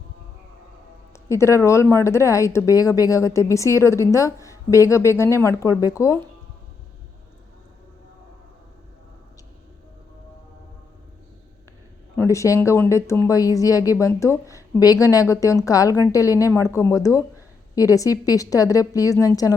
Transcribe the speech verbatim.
ಈ ಥರ ರೋಲ್ ಮಾಡಿದ್ರೆ ಆಯಿತು, ಬೇಗ ಬೇಗ ಆಗುತ್ತೆ. ಬಿಸಿ ಇರೋದ್ರಿಂದ ಬೇಗ ಬೇಗನೆ ಮಾಡ್ಕೊಳ್ಬೇಕು. ನೋಡಿ ಶೇಂಗಾ ಉಂಡೆ ತುಂಬ ಈಸಿಯಾಗಿ ಬಂತು, ಬೇಗನೆ ಆಗುತ್ತೆ. ಒಂದು ಕಾಲು ಗಂಟೆಯಲ್ಲಿನೇ ಮಾಡ್ಕೊಬೋದು. ಈ ರೆಸಿಪಿ ಇಷ್ಟ ಆದರೆ ಪ್ಲೀಸ್ ನನ್ನ ಚಾನಲ್